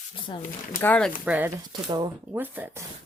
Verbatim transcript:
some garlic bread to go with it.